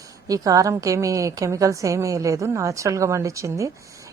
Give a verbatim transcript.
ఈ కారంకి ఏమీ కెమికల్స్ ఏమీ లేదు, న్యాచురల్గా పండించింది.